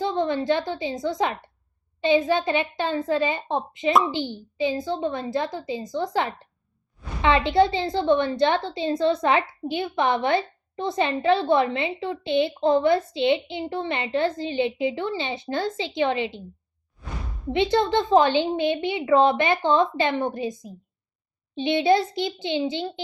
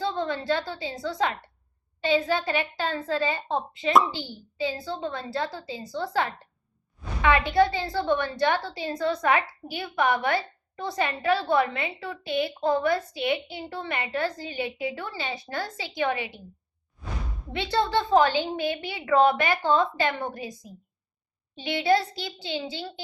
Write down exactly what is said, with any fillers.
सौ बवंजा तो तीन सौ साठ। तो इसका करैक्ट आंसर है ऑप्शन डी, तीन सौ बवंजा तो तीन सौ साठ। आर्टिकल तीन सौ बवंजा तो तीन सौ साठ give power to central government to take over state into matters related to national security. Which of the following may be drawback of democracy? Leaders keep changing